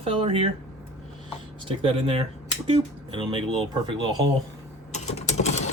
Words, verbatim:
feller here. Stick that in there, and it'll make a little perfect little hole.